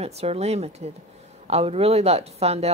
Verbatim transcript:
are limited. I would really like to find out